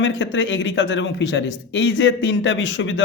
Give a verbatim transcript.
এর ক্ষেত্রে এগ্রিকালচার এবং ফিশারিজ, এই যে তিনটা বিশ্ববিদ্যালয়